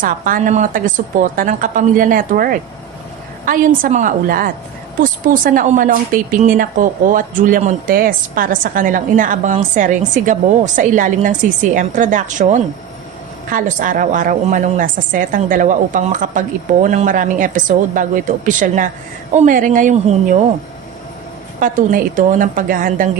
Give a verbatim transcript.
usapan ng mga taga-suporta ng Kapamilya Network. Ayon sa mga ulat, puspusan na umano ang taping ni Coco at Julia Montes para sa kanilang inaabangang seryeng Sigabo sa ilalim ng C C M Production. Halos araw-araw umanong nasa set ang dalawa upang makapag-ipon ng maraming episode bago ito opisyal na umere ngayong Hunyo. Patunay ito ng paghahandang